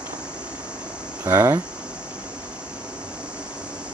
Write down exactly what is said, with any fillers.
Huh?